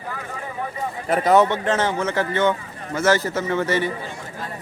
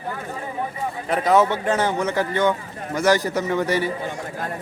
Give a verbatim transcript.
ક્યારેક આવો બગડાણા મુલાકાત લ્યો, મજા આવશે તમને બધાને.